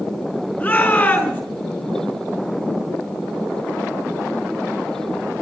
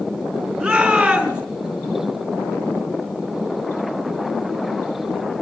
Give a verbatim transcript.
Load!